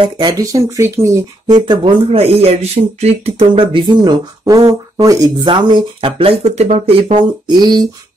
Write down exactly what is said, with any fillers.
এক addition trick নিয়ে। তো বন্ধুরা এই অ্যাডিশন ট্রিকটি তোমরা বিভিন্ন ও এক্সামে অ্যাপ্লাই করতে পারবে এবং এই